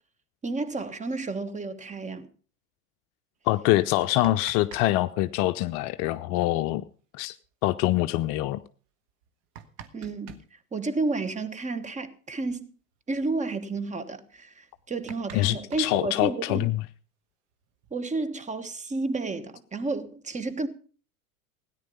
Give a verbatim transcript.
应该早上的时候会有太阳。哦，对，早上是太阳会照进来，然后到中午就没有了。嗯，我这边晚上看太看日落还挺好的，就挺好你是看的。但是朝我这边朝朝另外。我是朝西北的，然后其实更